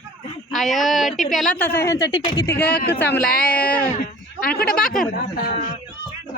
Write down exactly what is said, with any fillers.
I टिप्याला तसा ह्यांचा टिप्या किती ग कुचामलाय आणि कुठे बाकर